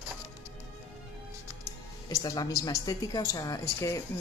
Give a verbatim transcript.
Esta es la misma estética, o sea, es que